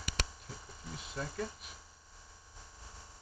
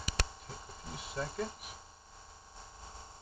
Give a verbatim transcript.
Take a few seconds.